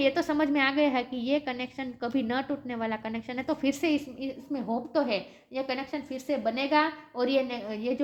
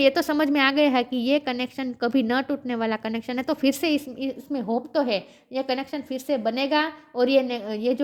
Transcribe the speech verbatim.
ये तो समझ में आ गया है कि ये कनेक्शन कभी न टूटने वाला कनेक्शन है, तो फिर से इस इसमें होप तो है, ये कनेक्शन फिर से बनेगा और ये ये जो